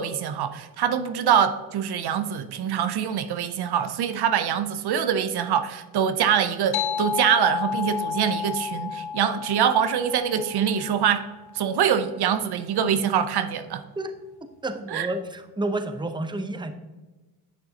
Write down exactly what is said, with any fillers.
微信号，他都不知道就是杨子平常是用哪个微信号，所以他把杨子所有的微信号都加了一个，都加了，然后并且组建了一个群。杨只要黄圣依在那个群里说话，总会有杨子的一个微信号看见的。我那我想说，黄圣依还